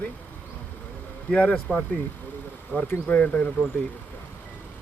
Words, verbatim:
TRS party working president అయినటువంటి